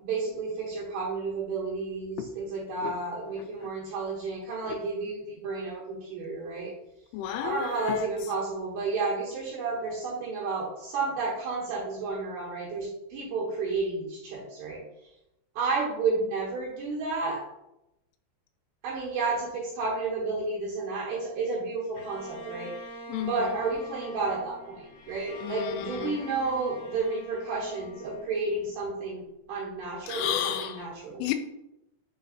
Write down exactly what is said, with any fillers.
basically fix your cognitive abilities, things like that, make you more intelligent, kind of like give you the brain of a computer, right? I don't know how that's even What? possible, but yeah, if you search it up, there's something about some that concept is going around, right? There's people creating these chips, right? I would never do that. I mean, yeah, to fix cognitive ability, this and that. It's it's a beautiful concept, right? But are we playing God at that point, right? Like, do we know the repercussions of creating something unnatural into something natural?